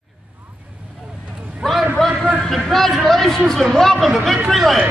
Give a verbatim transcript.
Brian Bruckner, congratulations and welcome to Victory Lane.